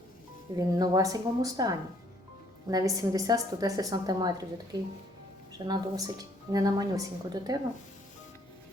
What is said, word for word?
Він в новасенькому стані. На вісімдесят - сто десять сантиметрів. Такий, що треба досить не на манюсіньку дитину.